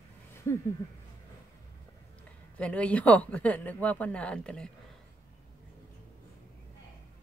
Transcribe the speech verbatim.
แฟนเอ้ยหยอกนึกว่าพ่อนานแต่เลย